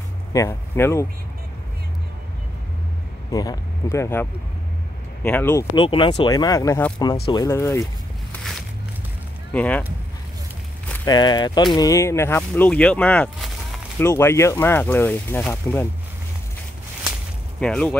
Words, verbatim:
เนี่ยเนี่ยลูกเนี่ยฮะเพื่อนๆครับเนี่ยฮะลูกลูกกำลังสวยมากนะครับกำลังสวยเลยนี่ฮะแต่ต้นนี้นะครับลูกเยอะมากลูกไว้เยอะมากเลยนะครับเพื่อนๆเนี่ยลูกไว้